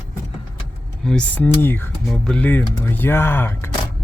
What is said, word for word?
Ну сніг, ну блін, ну як?